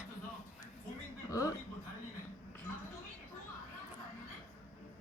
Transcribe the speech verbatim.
어?